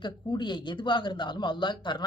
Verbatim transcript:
கூடிய எதுவாக இருந்தாலும் அல்லாஹ் தர